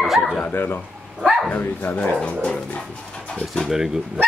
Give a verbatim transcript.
Cadet, no? Every cadet is not good at this. That's very good.